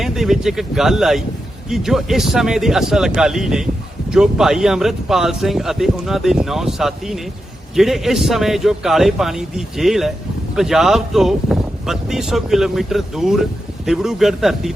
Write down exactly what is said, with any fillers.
ਦੇ ਵਿੱਚ ਇੱਕ ਗੱਲ ਆਈ ਕਿ ਜੋ ਇਸ ਸਮੇਂ ਦੇ ਅਸਲ ਅਕਾਲੀ ਨੇ, ਜੋ ਭਾਈ ਅੰਮ੍ਰਿਤਪਾਲ ਸਿੰਘ ਅਤੇ ਉਹਨਾਂ ਦੇ ਨੌ ਸਾਥੀ ਨੇ, ਜਿਹੜੇ ਇਸ ਸਮੇਂ ਜੋ ਕਾਲੇ ਪਾਣੀ ਦੀ ਜੇਲ੍ਹ ਹੈ, ਪੰਜਾਬ ਤੋਂ ਬੱਤੀ ਸੌ ਕਿਲੋਮੀਟਰ ਦੂਰ ਦਿਬੜੂਗੜ੍ਹ ਧਰਤੀ